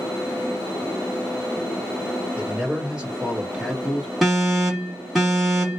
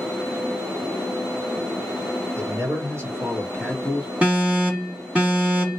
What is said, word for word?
It never has a fall of cadmium.